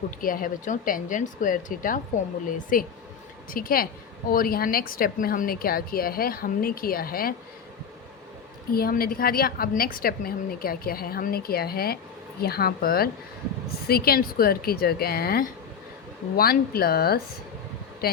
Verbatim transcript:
Put किया है बच्चों टेंजेंट स्क्वायर थीटा फॉर्मूले से, ठीक है। और यहाँ नेक्स्ट स्टेप में हमने क्या किया है, हमने किया है ये हमने दिखा दिया। अब नेक्स्ट स्टेप में हमने क्या किया है, हमने किया है यहाँ पर सीकेंट स्क्वायर की जगह वन प्लस